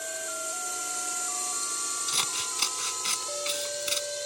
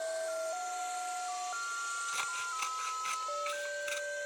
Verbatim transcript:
(no speech)